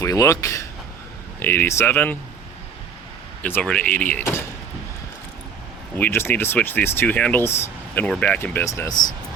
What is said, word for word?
We look, eighty-seven is over to eighty-eight. We just need to switch these two handles and we're back in business.